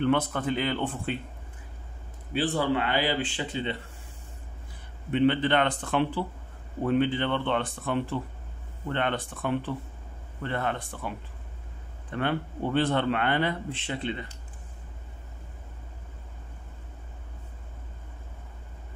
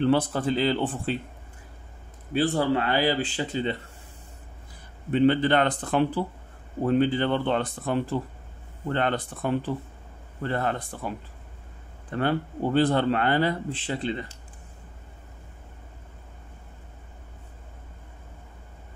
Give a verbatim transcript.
المسقط الايه الافقي بيظهر معايا بالشكل ده. بنمد ده على استقامته ونمد ده برضو على استقامته وده على استقامته وده على استقامته، تمام، وبيظهر معانا بالشكل ده.